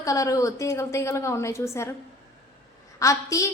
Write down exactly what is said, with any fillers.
Colour తీగలు తీగలుగా ఉన్నాయి చూసారు. ఆ తీగ